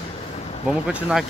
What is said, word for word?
Vamos continuar aqui.